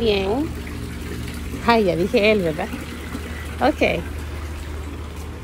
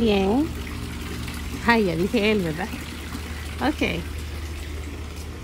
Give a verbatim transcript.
Bien. Ay, ya dije él, ¿verdad? Ok.